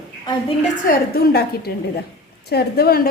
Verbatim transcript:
അതിൻ്റെ ചെറുതും ഉണ്ടാക്കിയിട്ടുണ്ട്. ഇതാ ചെറുത് വേണ്ട